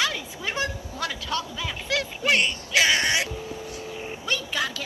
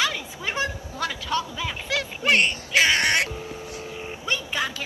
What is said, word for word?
Alice, we want to talk about this. We, we got